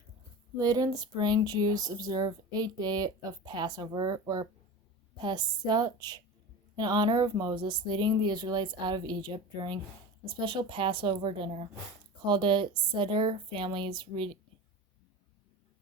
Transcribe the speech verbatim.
Later in the spring, Jews observe a day of Passover, or Pesach, in honor of Moses leading the Israelites out of Egypt during a special Passover dinner called a Seder. Families read